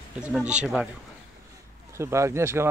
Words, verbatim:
Więc będzie się bawił. Chyba Agnieszka ma